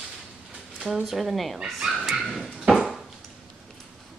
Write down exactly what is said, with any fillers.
Those are the nails.